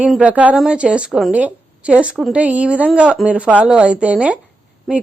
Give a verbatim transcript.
దీని ప్రకారమే చేసుకోండి. చేసుకుంటే ఈ విధంగా మీరు ఫాలో అయితేనే